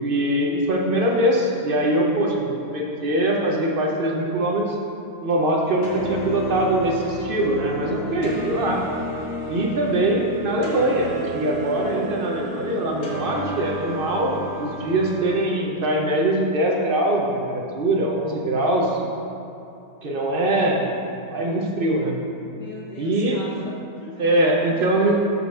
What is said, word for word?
E, e foi a primeira vez. E aí eu, poxa, fui competir a fazer quase três mil quilômetros numa moto que eu nunca tinha pilotado nesse estilo, né? Mas ok, fui lá. E também na Alemanha, que agora ainda na Alemanha, lá no norte, é normal os dias terem em média de dez graus de temperatura, onze graus, que não é, é muito frio, né? Meu Deus, e, é, então